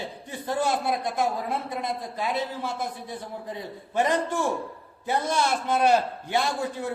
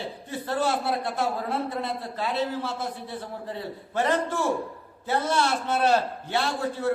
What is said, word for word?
ती सर्व असणाऱ्या कथा वर्णन करण्याचं कार्य मी माता सीतेसमोर करेल, परंतु त्यांना असणाऱ्या या गोष्टीवर